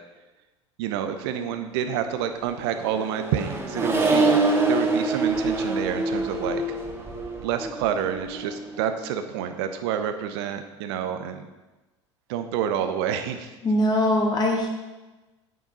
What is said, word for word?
you know, if anyone did have to like unpack all of my things, and it would be there would be some intention there in terms of like less clutter, and it's just that's to the point. That's who I represent, you know, and don't throw it all away. No, I